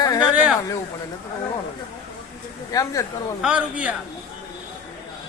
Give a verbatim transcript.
લેવું પડે. છ રૂપિયા